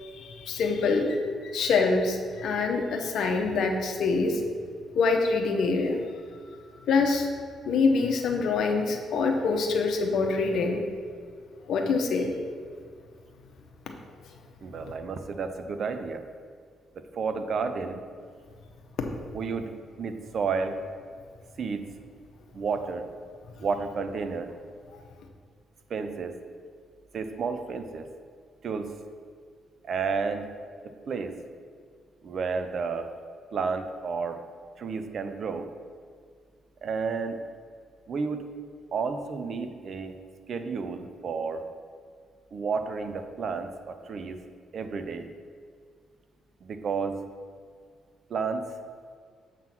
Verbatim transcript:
simple shelves, and a sign that says quiet reading area. Plus, maybe some drawings or posters about reading. What do you say? Well, I must say that's a good idea. But for the garden, we would need soil, seeds, water, water container, fences, say small fences, tools, and a place where the plant or trees can grow. And we would also need a schedule for watering the plants or trees every day because plants